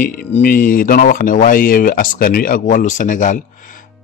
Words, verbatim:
mi dana wax ne waaye Yewwi Askan Wi ak Wallu Sénégal